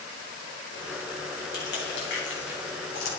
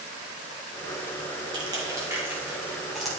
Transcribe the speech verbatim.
(no speech)